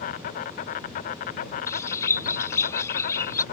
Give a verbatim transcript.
(no speech)